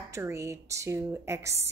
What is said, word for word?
factory to exceed